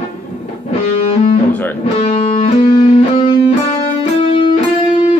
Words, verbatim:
Oh, sorry.